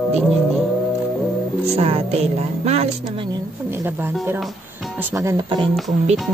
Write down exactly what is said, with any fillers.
din yun eh. Sa tela. Maalis naman yun kung nilaban. Pero mas maganda pa rin kung bit na